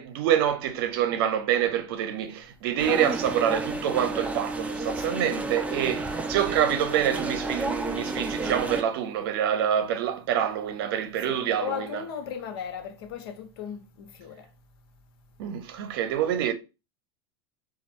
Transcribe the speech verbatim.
due notti e tre giorni vanno bene per potermi vedere, assaporare tutto quanto è fatto sostanzialmente. E se ho capito bene tu mi spingi, mi spingi diciamo per l'autunno, per, la, per, la, per Halloween, per il periodo di Halloween. Autunno o primavera, perché poi c'è tutto un fiore. Mm, ok, devo vedere.